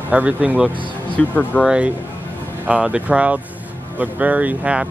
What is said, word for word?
Everything looks super great. Uh, the crowds look very happy.